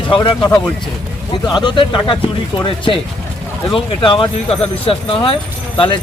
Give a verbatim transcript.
ঝগড়ার কথা বলছে, কিন্তু আদতে টাকা চুরি করেছে। এবং এটা আমার যদি কথা বিশ্বাস না হয় তাহলে